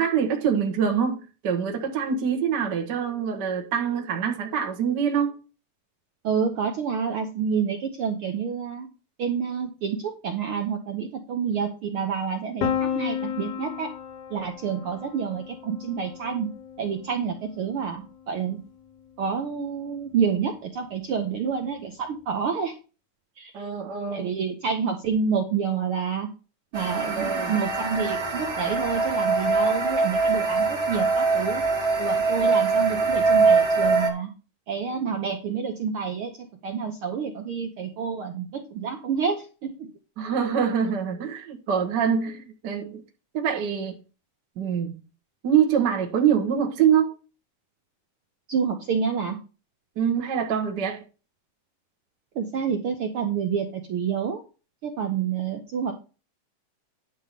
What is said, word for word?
khác gì các trường bình thường không? Kiểu, người ta có trang trí thế nào để cho, gọi là, tăng khả năng sáng tạo của sinh viên không? Ừ, có chứ bà, bà nhìn mấy cái trường, kiểu như, a, bên, a, kiến trúc chẳng hạn, hoặc là mỹ thuật công nghiệp thì bà vào bà sẽ thấy khác ngay. Đặc biệt nhất ấy, là trường có rất nhiều mấy cái phòng trưng bày tranh, tại vì tranh là cái thứ mà, gọi là, có nhiều nhất ở trong cái trường đấy luôn ấy, kiểu, sẵn có ấy. Ờ, Tại ờ, vì tranh học sinh nộp nhiều mà bà, mà nộp xong thì cũng vứt đấy thôi chứ làm gì đâu. Với lại mấy cái đồ án tốt nghiệp các thứ thì bọn tôi làm xong thì cũng phải trưng bày ở trường mà. Cái nào đẹp thì mới được trưng bày ấy, chứ có cái nào xấu thì có khi thầy cô còn vứt thùng rác không hết. khổ thân. Ờ, thế vậy, ừm, như trường bạn thì có nhiều lưu học sinh không? Du học sinh á bà, Ừm, hay là toàn người Việt? thực ra thì tôi thấy toàn người Việt là chủ yếu, chứ còn, ờ, du học